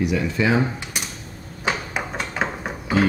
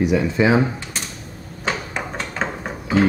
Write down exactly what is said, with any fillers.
Diese entfernen.